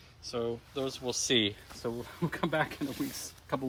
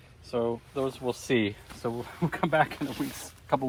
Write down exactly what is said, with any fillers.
So those we'll see. So we'll come back in a week's couple